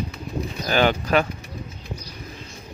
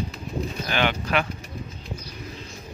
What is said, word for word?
Ecco.